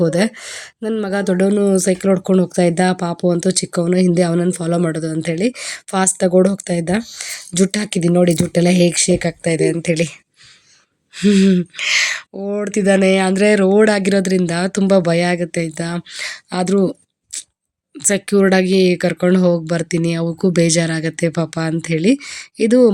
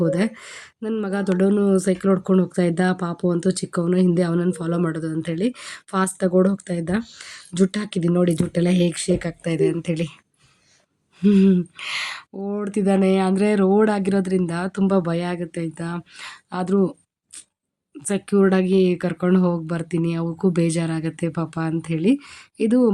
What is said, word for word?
ಹೋದೆ. ನನ್ನ ಮಗ ದೊಡ್ಡವನು ಸೈಕಲ್ ಹೊಡ್ಕೊಂಡು ಹೋಗ್ತಾ ಇದ್ದ, ಪಾಪು ಅಂತೂ ಚಿಕ್ಕವನು ಹಿಂದೆ ಅವನನ್ನು ಫಾಲೋ ಮಾಡೋದು ಅಂಥೇಳಿ ಫಾಸ್ಟ್ ತಗೊಂಡು ಹೋಗ್ತಾ ಇದ್ದ. ಜುಟ್ಟು ಹಾಕಿದ್ದೀನಿ ನೋಡಿ, ಜುಟ್ಟೆಲ್ಲ ಹೇಗೆ ಶೇಕ್ ಆಗ್ತಾ ಇದೆ ಅಂಥೇಳಿ ಓಡ್ತಿದ್ದಾನೆ. ಅಂದರೆ ರೋಡ್ ಆಗಿರೋದ್ರಿಂದ ತುಂಬ ಭಯ ಆಗುತ್ತೆ ಆಯಿತಾ, ಆದರೂ ಸೆಕ್ಯೂರ್ಡಾಗಿ ಕರ್ಕೊಂಡು ಹೋಗಿ ಬರ್ತೀನಿ, ಅವಕ್ಕೂ ಬೇಜಾರಾಗುತ್ತೆ ಪಾಪ ಅಂಥೇಳಿ. ಇದು